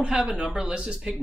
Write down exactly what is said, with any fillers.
Have a number, let's just pick